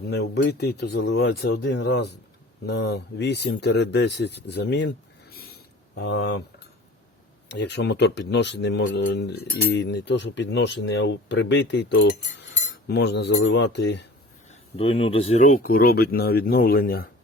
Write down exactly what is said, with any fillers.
не вбитий, то заливається один раз на вісім-десять замін. А якщо мотор підношений і не то, що підношений, а прибитий, то можна заливати двойну дозировку, робить на відновлення